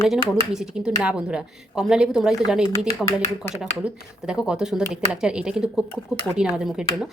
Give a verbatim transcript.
আমরা যেন হলুদ মিশিয়েছি, কিন্তু না বন্ধুরা, কমলা লেবু তোমরা তো জানো এমনিতেই কমলা লেবুর খোসাটা হলুদ। তো দেখো কত সুন্দর দেখতে লাগছে, আর এটা কিন্তু খুব খুব খুব কঠিন আমাদের মুখের জন্য।